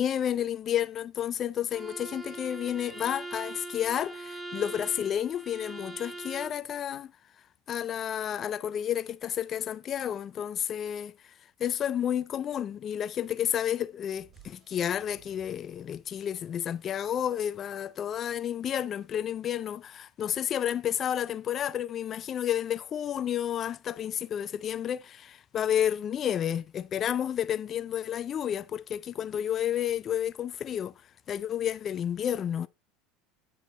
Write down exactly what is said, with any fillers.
nieve en el invierno, entonces, entonces hay mucha gente que viene, va a esquiar. Los brasileños vienen mucho a esquiar acá a la, a la cordillera que está cerca de Santiago, entonces eso es muy común y la gente que sabe eh, esquiar de aquí de, de Chile, de Santiago, eh, va toda en invierno, en pleno invierno. No sé si habrá empezado la temporada, pero me imagino que desde junio hasta principios de septiembre va a haber nieve. Esperamos dependiendo de las lluvias, porque aquí cuando llueve, llueve con frío. La lluvia es del invierno.